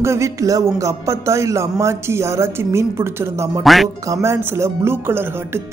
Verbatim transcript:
உங்க வீட்ல உங்க அப்பத்தா இல்ல அம்மாச்சி யாராச்சும் மீன் பிடிச்சிருந்தா மட்டும் கமெண்ட்ஸ்ல ப்ளூ கலர் ஹார்ட்